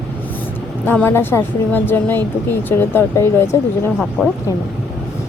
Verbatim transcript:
আমার আর শাশুড়ি মার জন্য এইটুকু ইঁচড়ের তরকারি রয়েছে, দুজনে ভাগ করে খেয়ে নেব।